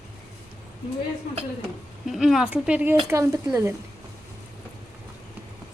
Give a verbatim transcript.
అసలు పెరుగు వేసుకోవాలనిపించలేదండి.